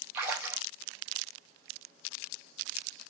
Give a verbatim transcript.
(no speech)